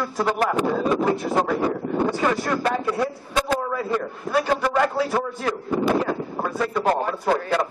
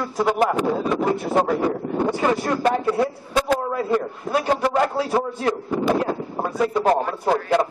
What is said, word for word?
to the left, the bleachers over here. It's going to shoot back and hit the floor right here. And then come directly towards you. Again, I'm going to take the ball. I'm going to throw it. You got to